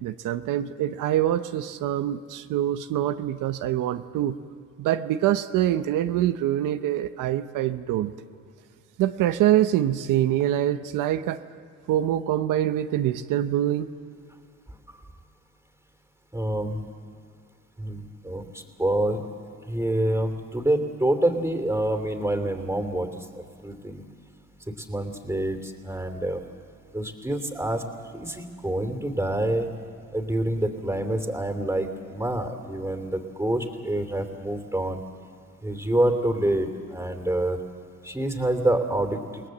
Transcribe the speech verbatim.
that sometimes it I watch some shows not because I want to, but because the internet will ruin it uh, if I don't. The pressure is insane. Yeah, like- it's like a FOMO combined with a digital bullying. Um, Dogs boy. Yeah, today totally. Uh, meanwhile, my mom watches everything six months late, and uh, the still ask, "Is he going to die?" Uh, during the climax, I am like, "Ma, even the ghost uh, have moved on. You are too late." And uh, she has the audacity